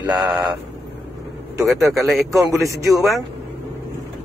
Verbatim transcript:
Lah, tu kata kalau aircon boleh sejuk bang,